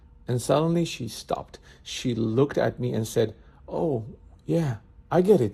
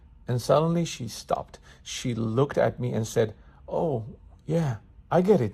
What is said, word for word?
And suddenly she stopped. She looked at me and said, "Oh, yeah, I get it."